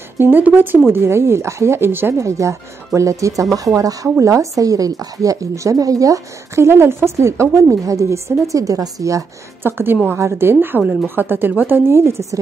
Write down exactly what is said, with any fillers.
لندوة مديري الأحياء الجامعية، والتي تمحور حول سير الأحياء الجامعية خلال الفصل الأول من هذه السنة الدراسية، تقديم عرض حول المخطط الوطني لتسريع